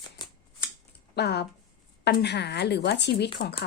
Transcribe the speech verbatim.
ปัญหาหรือว่าชีวิตของเขา